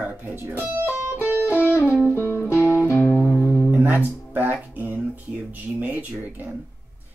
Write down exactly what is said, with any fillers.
arpeggio. And that's back in key of G major again.